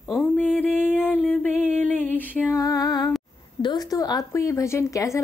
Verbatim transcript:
ओ मेरे अलबेले श्याम। दोस्तों आपको ये भजन कैसा